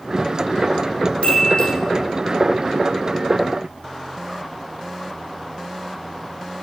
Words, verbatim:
(no speech)